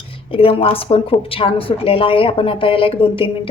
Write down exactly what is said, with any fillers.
एकदम वास पण खूप छान सुटलेला आहे. आपण आता याला एक दोन तीन मिनिटं